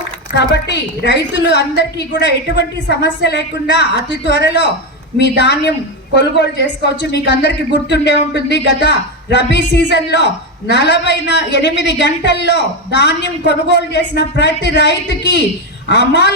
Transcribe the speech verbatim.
కాబట్టి రైతులు అందరికీ కూడా ఎటువంటి సమస్య లేకుండా అతి త్వరలో మీ ధాన్యం కొనుగోలు చేసుకోవచ్చు. మీకు అందరికి గుర్తుండే ఉంటుంది, గత రబీ సీజన్లో నలభై ఎనిమిది గంటల్లో ధాన్యం కొనుగోలు చేసిన ప్రతి రైతుకి అమా